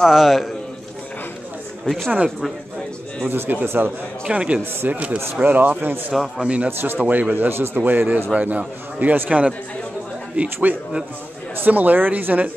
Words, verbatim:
Uh, are you kind of, we'll just get this out of, kind of getting sick of this spread offense stuff? I mean, that's just the way, but that's just the way it is right now. You guys kind of, each week, similarities in it.